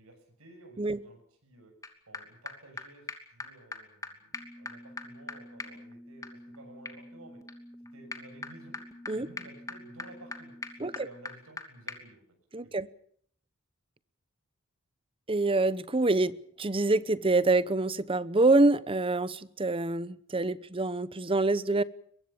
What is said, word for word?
université, on était Oui. dans un petit, heu, on on partageait si tu veux un un appartement, enfin on était bon c'était pas vraiment un appartement, mais c'était on avait une maison et nous Mmh. on habitait dans l'appartement. OK. C'était un habitant qui nous accueillait en fait, si tu veux. OK. Et heu, du coup, oui, tu disais que tu étais tu avais commencé par Beaune, heu, ensuite, heu, tu es allé plus dans plus dans l'est de la